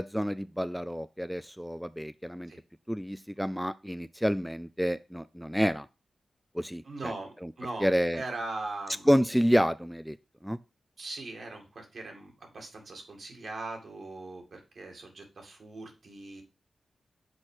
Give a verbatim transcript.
zona di Ballarò, che adesso vabbè chiaramente è Sì. più turistica, ma inizialmente no non era così, cioè No, era un no, quartiere era mhmm sconsigliato mi hai detto, no? Sì, era un quartiere, mhmm, abbastanza sconsigliato perché soggetto a furti